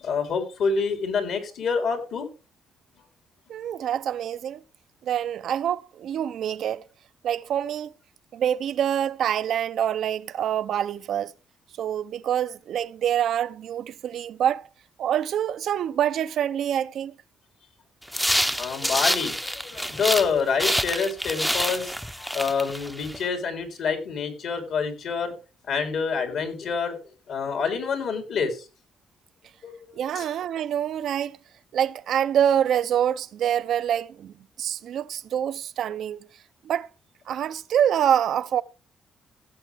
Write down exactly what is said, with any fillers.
uh, hopefully in the next year or two. Hmm, that's amazing. Then I hope you make it. Like for me, maybe the Thailand or like uh, Bali first. So because like there are beautifully, but also some budget friendly, I think. Um, Bali, the rice terrace temples, um, beaches, and it's like nature, culture, and uh, adventure, uh, all in one one place. Yeah, I know, right? Like, and the resorts there were like s- looks those stunning, but are still uh, affordable.